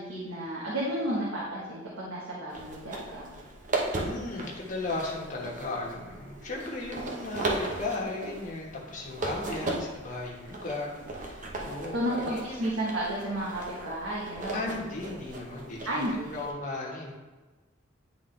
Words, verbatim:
Na ah, gano'n mo napapansin kapag nasa bagong lugar ka? Hmm, kadalasan talaga ano, siyempre yung mga bahay ganyan, tapos yung ambiance, iba yung lugar. So, Oo, nagiging nakukumbinsihan ka agad sa mga kapitbahay, ah, gano'n? hindi, hindi naman, hindi Ah, naman hindi? ako maano, eh.